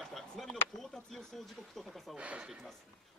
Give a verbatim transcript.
津波の到達予想時刻と高さをお伝えしていきます。